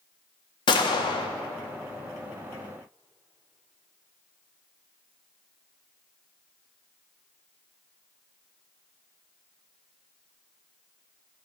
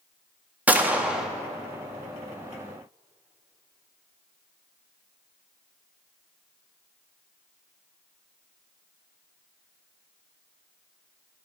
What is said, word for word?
(no speech)